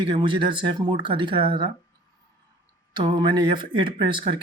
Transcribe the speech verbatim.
ठीक है, मुझे इधर सेफ मोड का दिख रहा था तो मैंने एफ एट प्रेस करके